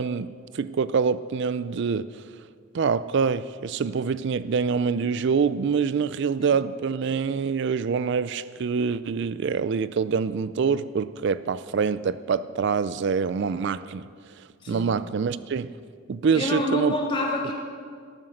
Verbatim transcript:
fico com aquela opinião de pá, ok, é sempre o Vitinha que ganha o meio do jogo, mas na realidade para mim é o João Neves que é ali aquele grande motor, porque é para a frente, é para trás, é uma máquina, uma máquina, mas sim, o Eu P S G não, tem não uma. contava